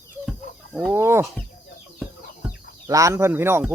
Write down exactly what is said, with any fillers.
โอ้ร้านเพิ่นพี่น้อง